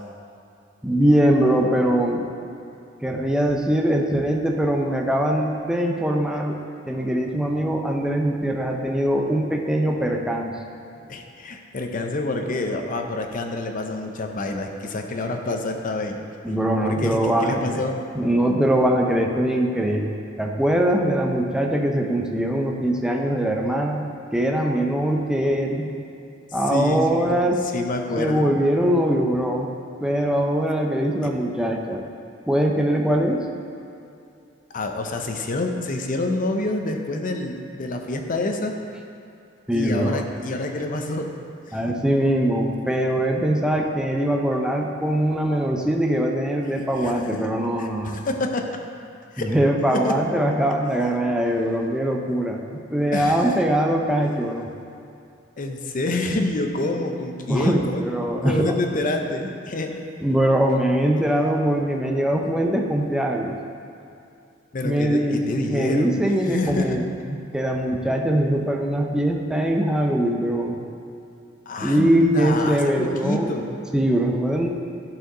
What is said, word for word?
Bien, bro, pero querría decir excelente, pero me acaban de informar que mi queridísimo amigo Andrés Gutiérrez ha tenido un pequeño percance. Percance porque, ah, pero es que a Andrés le pasan muchas vainas. Quizás que le habrá pasado esta vez. Bro, ¿Por no te qué? lo ¿Qué, qué le vas, pasó? no te lo van a creer, esto es increíble. ¿Te acuerdas de la muchacha que se consiguieron unos quince años de la hermana, que era menor que él? Sí, sí, Ahora sí me se acuerdo. volvieron novios, bro. Pero ahora la que dice la muchacha, ¿puedes creer cuál es? Ah, o sea, se hicieron, se hicieron novios después del- de la fiesta esa. Sí, ¿Y ahora, bro. y ahora qué le pasó? Así mismo, pero él pensaba que él iba a coronar con una menorcita y que iba a tener de paguate, pero no, no, no. De paguate lo acaban de agarrar a él, bro, qué locura. Le han pegado cacho, bro. ¿En serio? ¿Cómo? ¿Con quién? ¿Cómo, Bro, cómo que te enteraste? bro, me he enterado porque me han llegado fuentes confiables. ¿Pero qué Me, te, qué te di- me dijeron? dicen y me comentan que la muchacha se fue para una fiesta en Halloween, bro. Y Anda, que se hace besó, poquito. sí, bro, fue